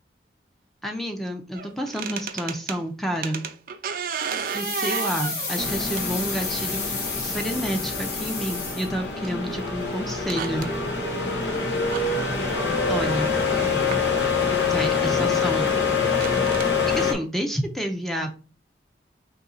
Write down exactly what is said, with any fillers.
Amiga, eu tô passando uma situação, cara, que sei lá, acho que ativou um gatilho frenético aqui em mim. E eu tava querendo, tipo, um conselho. Olha, sério, a situação. É que assim, desde que teve a